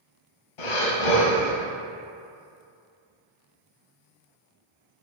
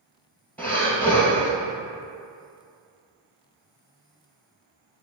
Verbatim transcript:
(no speech)